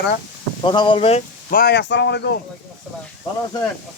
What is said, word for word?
না কথা বলবে। ভাই আসসালামু আলাইকুম। ভালো আছেন?